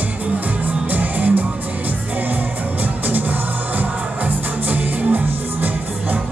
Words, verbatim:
(no speech)